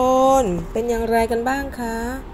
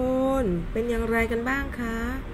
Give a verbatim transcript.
เป็นอย่างไรกันบ้างคะ